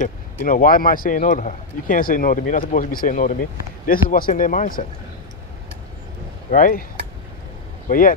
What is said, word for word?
You know, why am I saying no to her? You can't say no to me. You're not supposed to be saying no to me. This is what's in their mindset. Right? But yet,